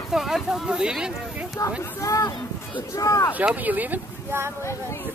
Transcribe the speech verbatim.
So I'll tell you. You leaving? Good job. Shelby, you leaving? Yeah, I'm leaving.